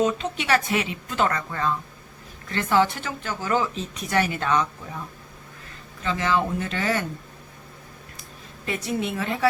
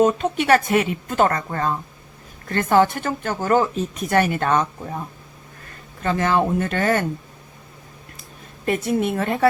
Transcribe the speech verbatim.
토끼가 제일 이쁘더라고요. 그래서 최종적으로 이 디자인이 나왔고요. 그러면 오늘은 매직링을 해가지고